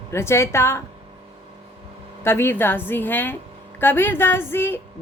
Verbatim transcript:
रचयिता कबीरदास जी हैं। कबीरदास जी